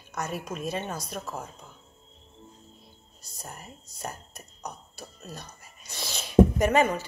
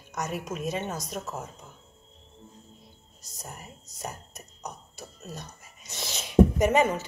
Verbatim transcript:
a ripulire il nostro corpo. sei, sette, otto, nove. Per me è molto